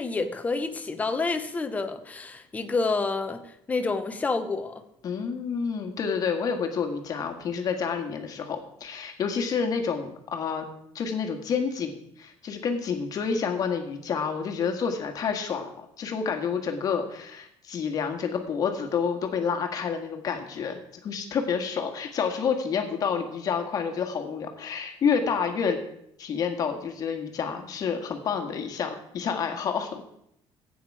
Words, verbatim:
也可以起到类似的一个那种效果。嗯，对对对，我也会做瑜伽，平时在家里面的时候，尤其是那种啊、呃就是那种肩颈，就是跟颈椎相关的瑜伽，我就觉得做起来太爽了，就是我感觉我整个脊梁、整个脖子都都被拉开了那种感觉，就是特别爽。小时候体验不到瑜伽的快乐，觉得好无聊，越大越体验到，就觉得瑜伽是很棒的一项一项爱好。